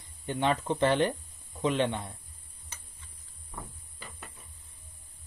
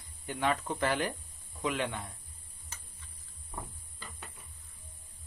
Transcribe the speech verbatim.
ये नट को पहले खोल लेना है।